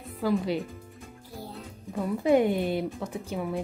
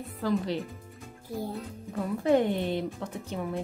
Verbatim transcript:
Vamos ver. Yeah. Vamos ver. Bota aqui, mamãe.